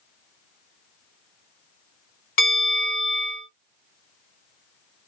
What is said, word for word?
(no speech)